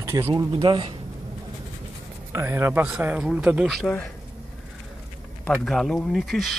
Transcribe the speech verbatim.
رول بده ایرا بخ رول ده داشته بعد گالو نیکش